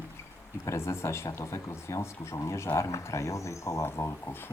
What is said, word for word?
i prezesa Światowego Związku Żołnierzy Armii Krajowej Koła Wolków.